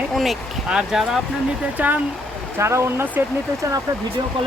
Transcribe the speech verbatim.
অনেক। আর যারা আপনি নিতে চান, যারা অন্য সেট নিতে চান, আপনার ভিডিও কল